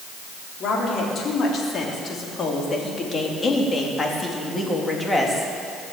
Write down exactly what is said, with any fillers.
Robert had too much sense to suppose that he could gain anything by seeking legal redress